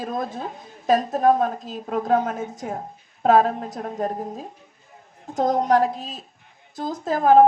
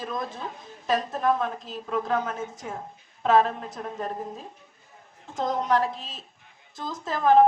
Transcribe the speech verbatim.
ఈరోజు టెన్త్న మనకి ప్రోగ్రామ్ అనేది ప్రారంభించడం జరిగింది. సో మనకి చూస్తే మనం